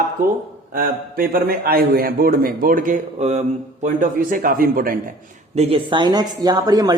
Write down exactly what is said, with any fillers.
आपको पेपर में आए हुए हैं, बोर्ड में, बोर्ड के पॉइंट ऑफ व्यू से काफी इंपोर्टेंट है। देखिए साइन एक्स, यहां पर ये